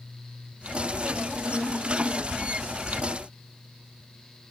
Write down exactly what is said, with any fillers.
(no speech)